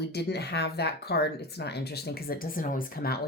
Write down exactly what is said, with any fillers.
We didn't have that card. It's not interesting because it doesn't always come out